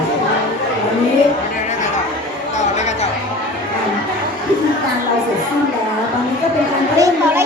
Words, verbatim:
อันนี้ต่อเลยกระจกพิธีการเราเสร็จสิ้นแล้วตอนนี้ก็เป็นการเริ่ม